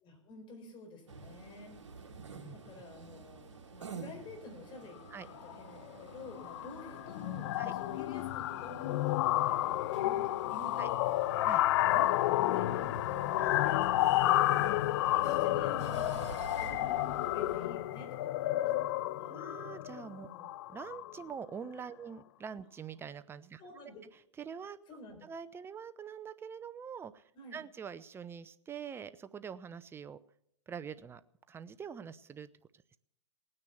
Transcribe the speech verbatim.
いや、ほんとにそうですね。だからあの、ま、プライベートのおしゃべりとかはい。だけなんだけど、ま、同僚とのなんはい。かそういうやつのところも含めて、今はい。はうん。これね、友達にあの、「これがいいよね」とかって話したりとかああ、じゃあもう、ランチもオンラインランチみたいな感じで、そうなんで離れてテレワークそうなんです。お互いテレワークなんだけれども、はい。ランチは一緒にして、そこでお話をプライベートな感じでお話しするってことです